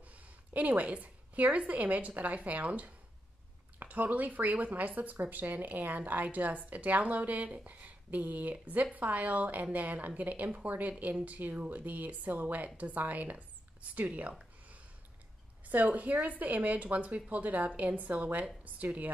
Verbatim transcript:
Anyways, here is the image that I found, totally free with my subscription, and I just downloaded the zip file, and then I'm gonna import it into the Silhouette Design Studio. So here's the image once we've pulled it up in Silhouette Studio.